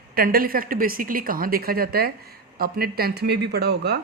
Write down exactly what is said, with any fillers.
टांडल effect basically कहाँ देखा जाता है, आपने टेंथ में भी पढ़ा होगा